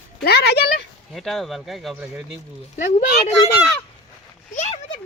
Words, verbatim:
લે રાજા લે હેઠ આવે બાલ કાઈ આપણે ઘરે નીબુ લે ઉભા હેઠ ઉભા